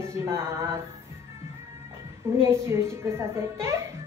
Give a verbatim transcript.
します。胸収縮させて